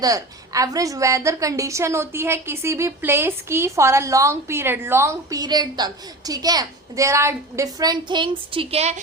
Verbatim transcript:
Average weather condition होती है किसी भी प्लेस की for a long period long period तक, ठीक है। देयर आर डिफरेंट थिंग्स, ठीक है।